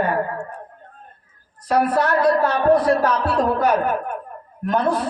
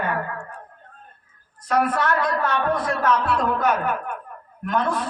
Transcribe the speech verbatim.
संसार के तापों से तापित होकर मनुष्य